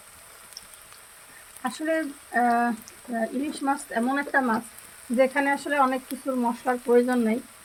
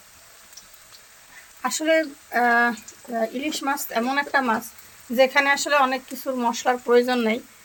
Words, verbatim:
আসলে ইলিশ মাছ এমন একটা মাছ যেখানে আসলে অনেক কিছুর মশলার প্রয়োজন নেই।